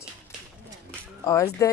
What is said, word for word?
Ó, esse daí